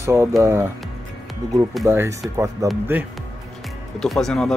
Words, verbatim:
Pessoal da, do grupo da R C quatro W D, eu estou fazendo uma